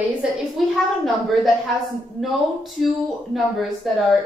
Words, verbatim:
is that if we have a number that has no two numbers that are